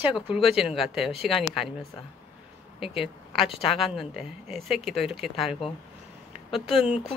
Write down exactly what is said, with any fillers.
체가 굵어지는 것 같아요. 시간이 가면서. 이렇게 아주 작았는데 새끼도 이렇게 달고 어떤